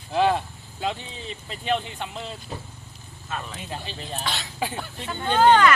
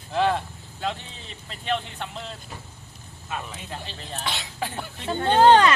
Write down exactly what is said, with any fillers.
เออแล้วที่ไปเที่ยวที่ซัมเมอร์อะไรนี่นะไอ้เบียร์ซัมเมอร์